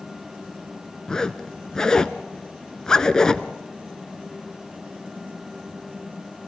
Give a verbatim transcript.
(no speech)